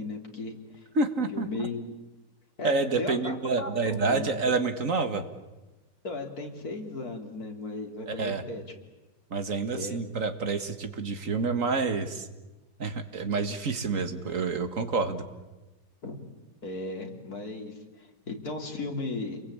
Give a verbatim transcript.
né? Porque filmei. É, É, eu dependendo da, da atualmente idade, ela é muito nova. então, ela tem seis anos, né? Mas vai fazer É, sete. mas ainda assim, É, para para esse tipo de filme é mais é mais difícil mesmo. Eu, eu concordo. é, mas. Então, os filmes.